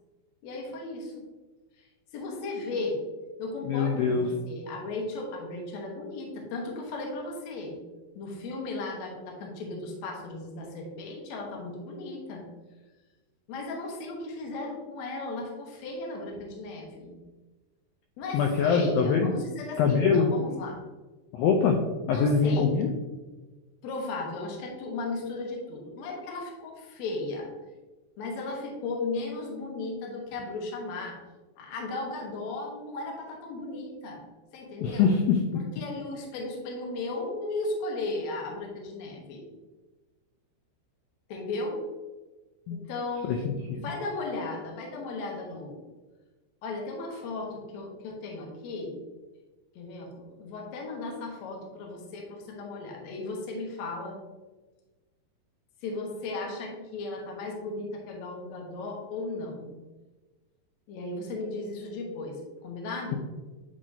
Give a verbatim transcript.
E aí foi isso. Se você vê, eu Meu concordo com Deus. você, a Rachel a Rachel ela é bonita, tanto que eu falei pra você, no filme lá da da Cantiga dos Pássaros e da Serpente, ela tá muito bonita. Mas eu não sei o que fizeram com ela, ela ficou feia na Branca de Neve. Não é Maquiagem, feia, talvez? vamos dizer assim, não, Cabelo? vamos lá, Roupa? Às não vezes nem sei, combina? provável, eu acho que é tu uma mistura de tudo. Não é porque ela ficou feia, mas ela ficou menos bonita do que a Bruxa Má. A Gal Gadot não era para estar tão bonita, você entendeu? Porque ali o espelho, espelho meu, não ia escolher a Branca de Neve, entendeu? Então, Faz sentido. vai dar uma olhada, vai dar uma olhada no. Olha, tem uma foto que eu, que eu tenho aqui, quer ver? Eu vou até mandar essa foto para você, para você dar uma olhada. Aí você me fala se você acha que ela tá mais bonita que a Gal Gadot ou não. E aí você me diz isso depois, combinado?